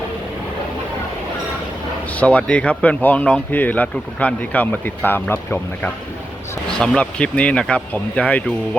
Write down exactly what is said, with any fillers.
สวัสดีครับเพื่อนพ้องน้องพี่และทุกทุกท่านที่เข้ามาติดตามรับชมนะครับสำหรับคลิปนี้นะครับผมจะให้ดู